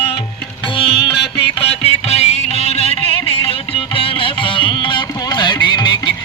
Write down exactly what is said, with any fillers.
ఉన్నతి పతిపై నొరగి నిలుచుతన సన్నపు నడిమికి